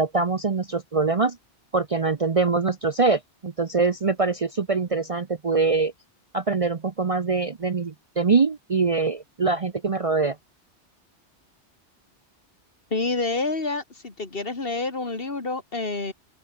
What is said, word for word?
atamos en nuestros problemas porque no entendemos nuestro ser. Entonces me pareció súper interesante, pude aprender un poco más de, de, mi, de mí y de la gente que me rodea. Y de ella, si te quieres leer un libro, eh,